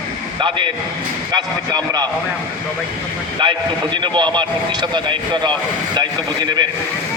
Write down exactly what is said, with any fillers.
তাদের কাছ থেকে আমরা দায়িত্ব বুঝে নেব। আমার প্রতিষ্ঠাতা দায়িত্বরা দায়িত্ব বুঝে নেবেন।